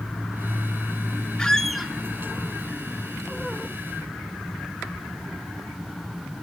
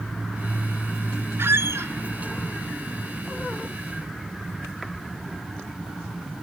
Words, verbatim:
(no speech)